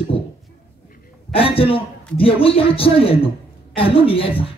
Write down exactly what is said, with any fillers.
and you know, the way you are trying, and no, the ever.